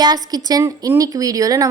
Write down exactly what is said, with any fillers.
Riyaz kitchen இன்னைக்கு வீடியோவில் நம்ம